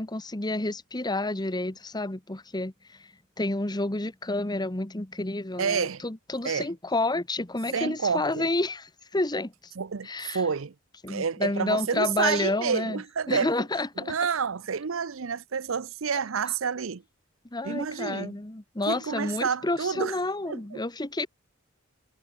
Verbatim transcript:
não conseguia respirar direito, sabe? Porque tem um jogo de câmera muito incrível, né? É, Tudo, tudo sem é, corte. Como é que sem eles corte. fazem isso, gente? Fo- Foi. Que É, é deve para dar um você não sair trabalhão, mesmo. né? Deve- Não, você imagina as pessoas se errasse ali. Ai, cara. Imagine. Tinha que Nossa, é muito começar tudo. profissional. Eu fiquei